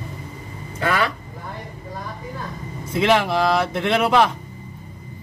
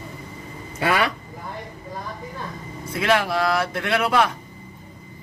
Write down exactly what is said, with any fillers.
Ha? Sige lang, uh, dadagan mo pa.